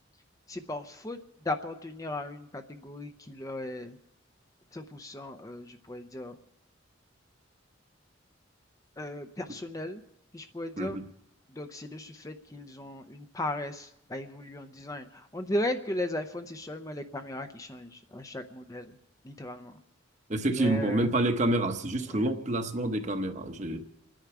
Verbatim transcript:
C'est par faute d'appartenir à une catégorie qui leur est cent pour cent, euh, je pourrais dire, euh, personnelle, je pourrais dire. Mm-hmm. Donc, c'est de ce fait qu'ils ont une paresse à évoluer en design. On dirait que les iPhones, c'est seulement les caméras qui changent à chaque modèle, littéralement. Effectivement, Mais, même pas les caméras, c'est juste l'emplacement des caméras. J'ai...